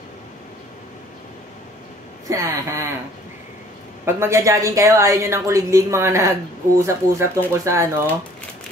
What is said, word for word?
Pag magja-jogging kayo, ayaw nyo ng kuliglig, mga nag-uusap-usap tungkol sa ano,